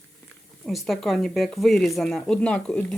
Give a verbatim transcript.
Ось така ніби як вирізана. Однак